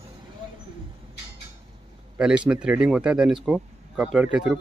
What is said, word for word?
पहले इसमें थ्रेडिंग होता है, देन इसको कपलर के थ्रू